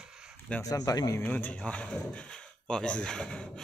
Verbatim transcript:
两三百米没问题哈，不好意思。